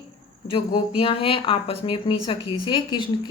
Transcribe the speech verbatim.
जो गोपियां हैं आपस में अपनी सखी से कृष्ण